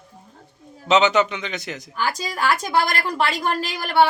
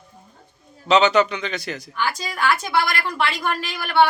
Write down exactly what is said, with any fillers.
বাবা তো আপনাদের কাছে আছে আছে আছে বাবার এখন বাড়ি ঘর নেই বলে বাবা